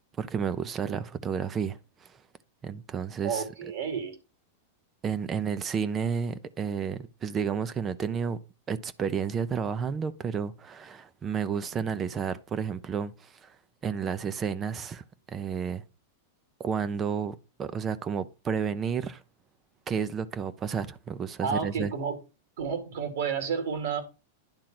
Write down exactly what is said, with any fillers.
porque me gusta la fotografía. Entonces, Ok. en, en el cine, eh, pues digamos que no he tenido experiencia trabajando, pero me gusta analizar, por ejemplo, en las escenas, eh, cuando, o sea, como prevenir qué es lo que va a pasar. Me gusta Ah, hacer ok, ese. ¿cómo, cómo, cómo poder hacer una